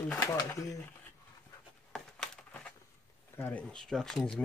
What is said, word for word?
this part here. Got it, instructions.